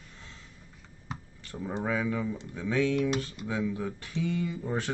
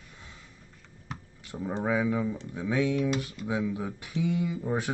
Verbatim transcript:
So I'm going to random the names, then the team, or I should